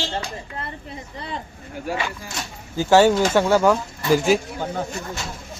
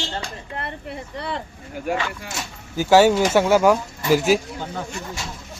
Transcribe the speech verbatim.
चार रुपये हजार. ही काय चांगला भाव मिरची? पन्नास रुपये.